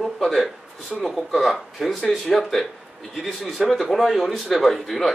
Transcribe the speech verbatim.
ヨーロッパで複数の国家が牽制し合ってイギリスに攻めてこないようにすればいいというのは